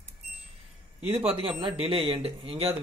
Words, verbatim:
இது பாத்தீங்க அப்படினா டிலே எண்ட் எங்கயாவது